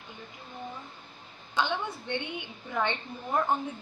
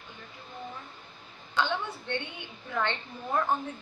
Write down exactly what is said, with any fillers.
a little more. Color was very bright, more on the